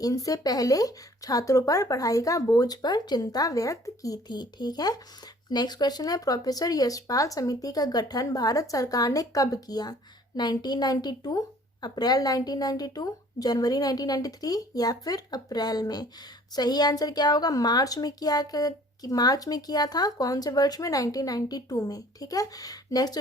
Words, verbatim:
इनसे पहले छात्रों पर पढ़ाई का बोझ पर चिंता व्यक्त की थी। ठीक है, नेक्स्ट क्वेश्चन है, प्रोफेसर यशपाल समिति का गठन भारत सरकार ने कब किया? नाइनटीन नाइंटी टू, अप्रैल नाइनटीन नाइंटी टू, जनवरी नाइनटीन नाइंटी थ्री या फिर अप्रैल में? सही आंसर क्या होगा? मार्च में किया कि मार्च में किया था। कौन से वर्ष में? नाइनटीन नाइंटी टू में। ठीक है, नेक्स्ट